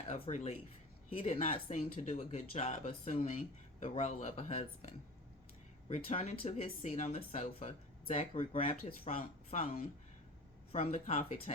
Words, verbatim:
of relief. He did not seem to do a good job assuming the role of a husband. Returning to his seat on the sofa, Zachary grabbed his phone from the coffee table